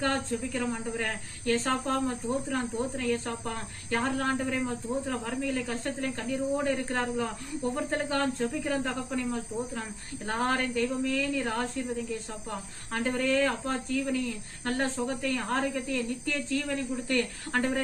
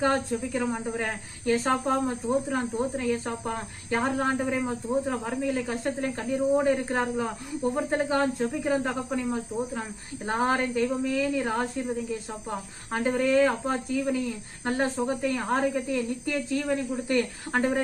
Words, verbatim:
செபிக்கிறோம் ஆண்டவரே. ஏசாப்பா மா தோத்துறான் தோத்துறேன் ஏசாப்பா. யாரெல்லாம் ஆண்டவரே மா தோத்துறான் வறுமையிலே கஷ்டத்திலையும் கண்ணீரோடு இருக்கிறார்களோ ஒவ்வொருத்தருக்காக செபிக்கிறோம் தகப்பனே மா தோத்துறான். எல்லாரையும் தெய்வமே நீர் ஆசீர்வதிங்க ஏசாப்பா. ஆண்டவரே அப்பா ஜீவனையும் நல்ல சுகத்தையும் ஆரோக்கியத்தையும் நித்திய ஜீவனை கொடுத்து ஆண்டவரே